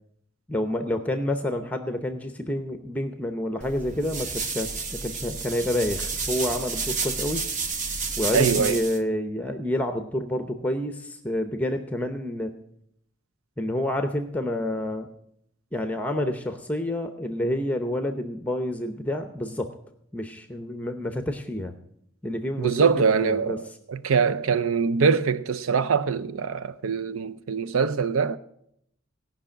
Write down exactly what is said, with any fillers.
لو ما لو كان مثلا حد مكان جي سي بينك- بينكمان ولا حاجه زي كده، ما كانش ما كانش كان هيبقى بايخ. هو عمل الدور كويس قوي، وعرف ايوه ايوه. ي- ي- يلعب الدور برضه كويس، بجانب كمان ان ان هو عارف انت ما يعني عمل الشخصيه اللي هي الولد البايظ البتاع بالظبط، مش ما ما فتاش فيها، لان في ممثلين بالظبط يعني. بتفوت بس. ك- كان بيرفكت الصراحة في ال- في الم- في المسلسل ده.